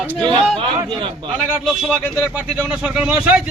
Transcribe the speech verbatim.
রানাঘাট লোকসভা কেন্দ্রের প্রার্থী জগন্নাথ সরকার মহাশয়।